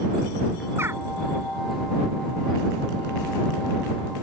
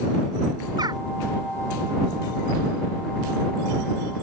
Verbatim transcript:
(no speech)